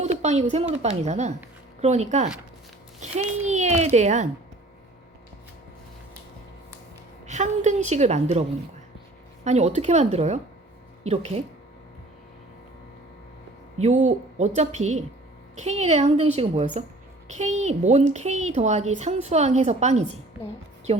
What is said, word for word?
세모드빵이고 세모드빵이잖아. 그러니까 K에 대한 항등식을 만들어 보는 거야. 아니 어떻게 만들어요? 이렇게 요 어차피 K에 대한 항등식은 뭐였어? K, 뭔 K 더하기 상수항 해서 빵이지. 네. 기억